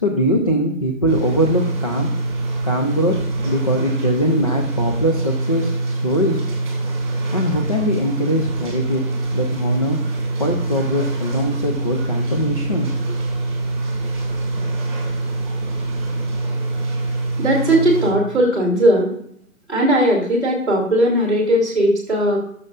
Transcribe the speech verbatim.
So, do you think people overlook calm, calm growth because it doesn't match popular success stories? And how can we encourage strategies that honor quiet progress alongside growth transformation? That's such a thoughtful concern, and I agree that popular narratives shapes the